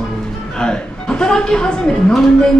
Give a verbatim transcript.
はい。働き始めて何年